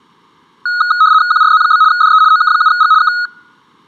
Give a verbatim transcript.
(no speech)